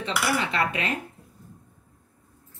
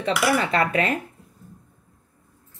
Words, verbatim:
அதுக்கப்புறம் நான் காட்டுறேன்.